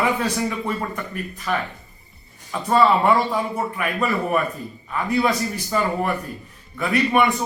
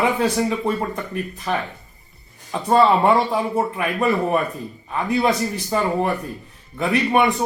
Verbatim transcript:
આ પેશન્ટને કોઈ પણ તકલીફ થાય અથવા અમારો તાલુકો ટ્રાઇબલ હોવાથી, આદિવાસી વિસ્તાર હોવાથી, ગરીબ માણસો